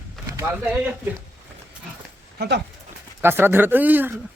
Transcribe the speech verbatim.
थांब थांब कासरा धरत